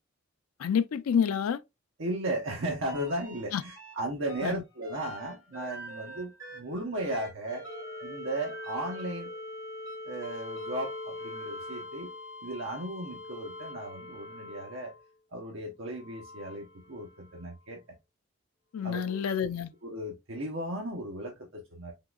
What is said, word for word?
அனுப்பிட்டீங்களா? இல்ல. அதுதான் இல்ல. அ, அந்த அ. நேரத்துல தான் நான் வந்து முழுமையாக இந்த ஆன்லைன் அ ஜாப் அப்படிங்கிற விஷயத்தை இதில அனுபவம் மிக்கவர்ட்ட நான் வந்து உடனடியாக அவருடைய தொலைபேசி அழைப்புக்கு ஒருத்தர்ட்ட நான் கேட்டேன். அவர் நல்லதுங்க. ஒரு தெளிவான ஒரு விளக்கத்த சொன்னார்.